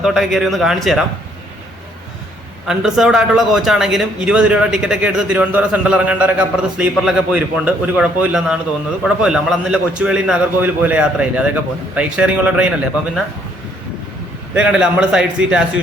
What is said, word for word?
ത്തോട്ടൊക്കെ കയറി ഒന്ന് കാണിച്ചു തരാം. അൺറിസർവ്ഡ് ആയിട്ടുള്ള കോച്ചാണെങ്കിലും ഇരുപത് രൂപയുടെ ടിക്കറ്റൊക്കെ എടുത്ത് തിരുവനന്തപുരം സെൻട്രൽ ഇറങ്ങേണ്ടവരൊക്കെ അപ്പുറത്ത് സ്ലീപ്പറിലൊക്കെ പോയിരിപ്പുണ്ട്. ഒരു കുഴപ്പമില്ലെന്നാണ് തോന്നുന്നത്. കുഴപ്പമില്ല, നമ്മൾ അന്നില്ല കൊച്ചുവേളി നാഗർകോവിൽ പോലെ യാത്രയില്ല, അതൊക്കെ പോലെ ബൈക്ക് ഷെയറിംഗ് ഉള്ള ട്രെയിൻ അല്ലേ. അപ്പം പിന്നെ ഇതേ കണ്ടില്ല, നമ്മൾ സൈഡ് സീറ്റ് ആസ്